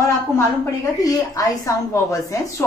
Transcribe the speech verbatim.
और आपको मालूम पड़ेगा कि ये आई साउंड वॉवल्स हैं।